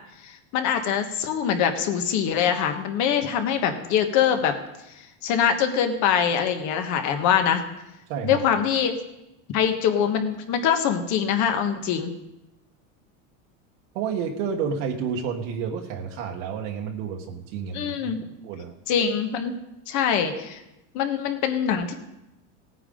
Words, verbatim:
มันอาจจะสู้เหมือนแบบสูสีเลยอะค่ะมันไม่ได้ทำให้แบบเยอเกอร์แบบชนะจนเกินไปอะไรอย่างเงี้ยนะคะแอมว่านะใช่ครับด้วยความที่ไทจูมันมันก็สมจริงนะคะเอาจริงเพราะว่าเยเกอร์โดนไคจูชนทีเดียวก็แขนขาดแล้วอะไรเงี้ยมันดูแบบสมจริงอย่างอืมที่พูดแล้วจริงมันใช่มันมันเป็นหนังที่